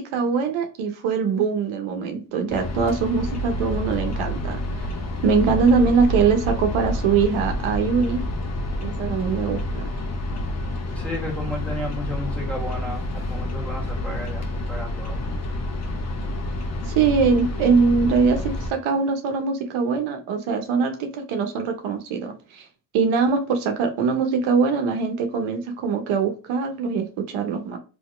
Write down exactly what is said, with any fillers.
música buena y fue el boom del momento. Ya toda su música a todo el mundo le encanta. Me encanta también la que él le sacó para su hija, a Yuri. Esa también me gusta. Sí, que como él tenía mucha música buena, al momento que no se pega ya, se pega todo. Sí, en, en realidad si tú sacas una sola música buena, o sea, son artistas que no son reconocidos. Y nada más por sacar una música buena, la gente comienza como que a buscarlos y a escucharlos más.